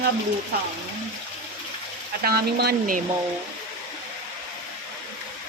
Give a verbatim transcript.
Mga blue tongue. At ang aming mga Nemo.